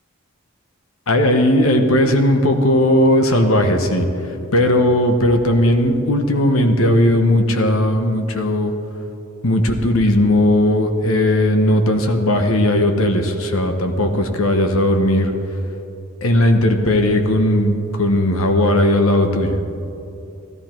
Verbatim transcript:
Ahí, ahí, ahí puede ser un poco salvaje, sí, pero, pero también últimamente ha habido mucha, mucho, mucho turismo eh, no tan salvaje y hay hoteles, o sea, tampoco es que vayas a dormir en la intemperie con, con un jaguar ahí al lado tuyo.